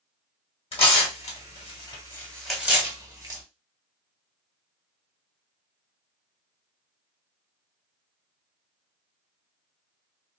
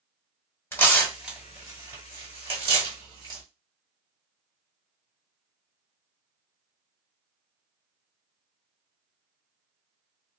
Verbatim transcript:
(no speech)